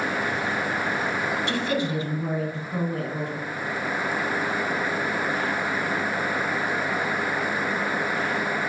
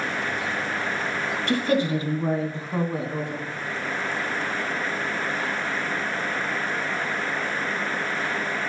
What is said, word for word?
She fidgeted and worried the whole way over.